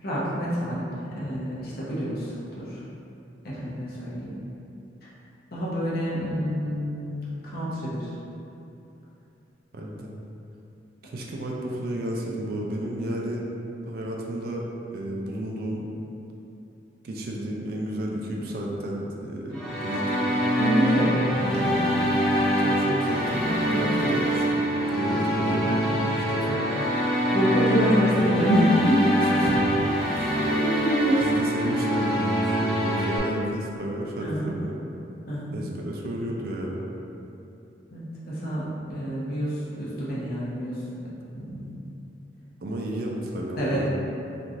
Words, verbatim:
Rock, metal, eee, işte blues'dur, efendime söyleyeyim. Daha böyle, ımm, country'dir. Evet. Keşke White Buffalo'ya gelseydim bu arada. Benim yani hayatımda e, bulunduğum, geçirdiğim en güzel iki üç saatten e, biriydi. Anladım. Çok zevkliydi. Merak etmiştim. Görmeyi de umuyorum hiç kimse. Bu biraz özledim. Siz de sevmişlerdir diye düşünüyorum. Genelde herkes galiba Hı hı. şarkılarını Hı hı. ezbere söylüyordu yani. Evet, mesela, eee, Muse üzdü beni yani Muse, ımm, Ama iyi yaptılar, evet. cover'ını.